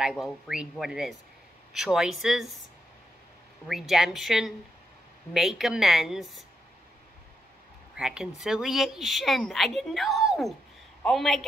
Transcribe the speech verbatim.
I will read what it is. Choices, redemption, make amends, reconciliation. I didn't know. Oh my God.